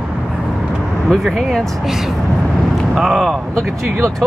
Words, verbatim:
Move your hands. Oh, look at you. You look totally